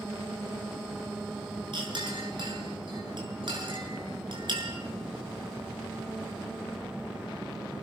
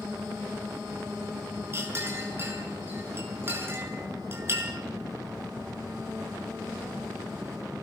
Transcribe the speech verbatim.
(no speech)